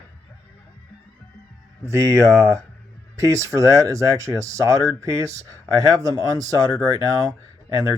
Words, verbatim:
The uh, piece for that is actually a soldered piece. I have them unsoldered right now, and they're